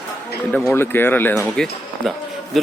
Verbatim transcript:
ഇതിൻ്റെ മുകളിൽ കയറല്ലേ നമുക്ക്. ഇതാ ഇതൊരു